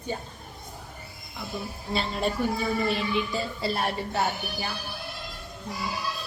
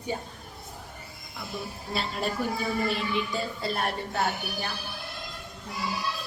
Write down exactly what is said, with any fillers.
അപ്പം ഞങ്ങളുടെ കുഞ്ഞുവിന് വേണ്ടിയിട്ട് എല്ലാവരും പ്രാർത്ഥിക്കാം.